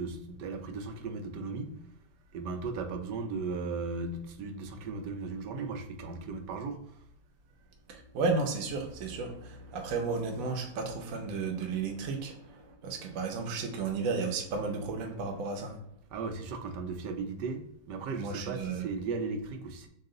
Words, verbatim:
elle a pris deux cents kilomètres d'autonomie, et ben toi t'as pas besoin de, euh, de deux cents kilomètres d'autonomie dans une journée. Moi je fais quarante kilomètres par jour. Ouais, non, c'est sûr, c'est sûr. Après, moi, honnêtement, je suis pas trop fan de, de l'électrique. Parce que, par exemple, je sais qu'en hiver, il y a aussi pas mal de problèmes par rapport à ça. Ah ouais, c'est sûr qu'en termes de fiabilité. Mais après, je Moi, sais je pas suis si de- c'est lié à l'électrique ou si c'est